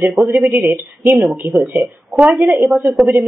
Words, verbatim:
এর positivity rate নিম্নমুখী হয়েছে। খোয়াই জেলায় এবছর কোভিডে